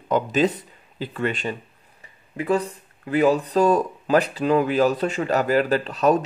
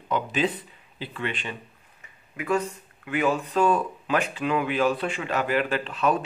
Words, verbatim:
of this equation, because we also must know, we also should aware that how